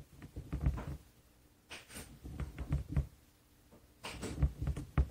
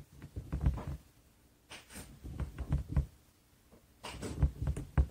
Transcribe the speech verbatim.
(no speech)